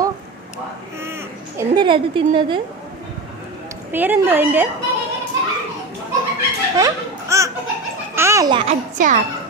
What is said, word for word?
എന്തിനാ അത് തിന്നത്? പേരെന്തോ അതിൻ്റെ? അല്ല, അച്ചാർ.